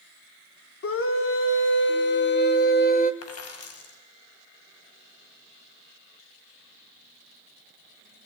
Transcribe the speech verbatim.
(no speech)